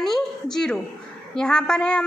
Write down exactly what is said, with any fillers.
Zero. यहाँ पर है